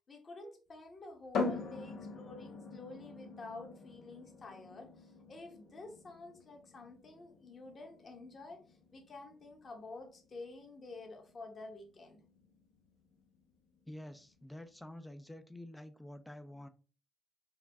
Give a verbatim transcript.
We couldn't spend a whole day exploring slowly without feeling tired. If this sounds like something you didn't enjoy, we can think about staying there for the weekend. Yes, that sounds exactly like what I want.